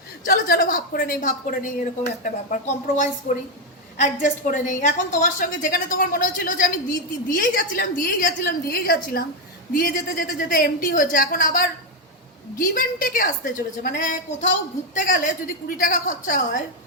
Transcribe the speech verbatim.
চলো চলো ভাব করে নেই ভাব করে নেই এরকম একটা ব্যাপার, কম্প্রোমাইজ করি, অ্যাডজাস্ট করে নেই। এখন তোমার সঙ্গে যেখানে তোমার মনে হচ্ছিল যে আমি দিয়েই যাচ্ছিলাম দিয়েই যাচ্ছিলাম দিয়েই যাচ্ছিলাম দিয়ে যেতে যেতে যেতে এমটি হয়েছে, এখন আবার গিভ অ্যান্ড টেকে আসতে চলেছে। মানে কোথাও ঘুরতে গেলে যদি কুড়ি টাকা খরচা হয়